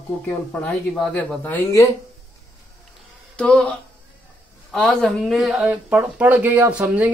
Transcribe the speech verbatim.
आपको केवल पढ़ाई की बातें बताएंगे। तो आज हमने पढ़ पढ़ के आप समझेंगे।